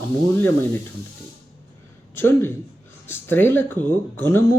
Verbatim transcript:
అమూల్యమైనటువంటిది. చూడండి, స్త్రీలకు గుణము